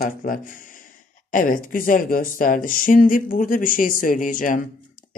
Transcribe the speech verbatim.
kartlar. Evet, güzel gösterdi. Şimdi burada bir şey söyleyeceğim.